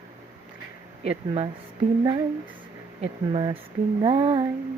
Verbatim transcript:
It must be nice, it must be nice.